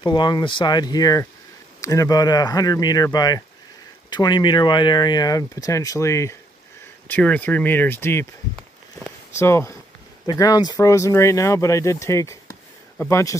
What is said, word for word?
along the side here in about a hundred meter by twenty meter wide area, and potentially two or three meters deep. So the ground's frozen right now, but I did take a bunch of